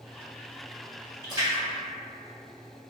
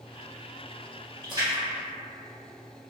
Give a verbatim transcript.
(no speech)